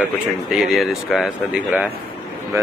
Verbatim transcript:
कुछ इंटीरियर इसका ऐसा दिख रहा है।